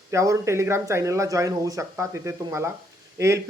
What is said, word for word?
त्यावरून टेलिग्राम चॅनलला जॉईन होऊ शकता. तिथे तुम्हाला ए एल